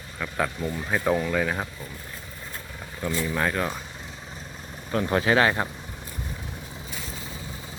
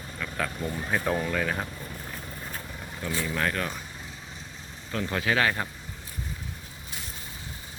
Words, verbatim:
ครับตัดมุมให้ตรงเลยนะครับผมก็มีไม้ก็ต้นพอใช้ได้ครับ